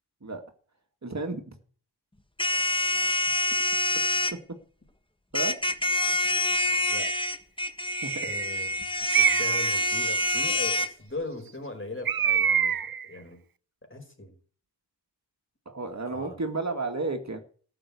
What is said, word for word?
لا. الهند. ها؟ لا. آه، الدولة دي في الدول المسلمة قليلة في يعني يعني في آسيا. هو انا اه. ممكن بلعب عليك يعني.